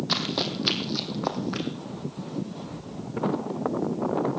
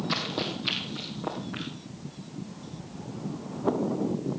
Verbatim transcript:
(no speech)